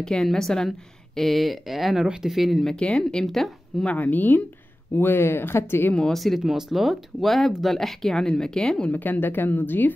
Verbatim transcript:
كان مثلا انا رحت فين المكان امتى ومع مين وخدت ايه وسيله مواصلات، وافضل احكي عن المكان، والمكان ده كان نظيف